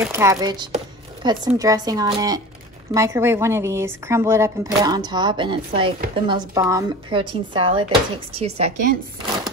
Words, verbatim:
cabbage, put some dressing on it, microwave one of these, crumble it up and put it on top, and it's like the most bomb protein salad that takes two seconds.